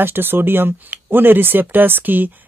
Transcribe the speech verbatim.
sodium उन receptors की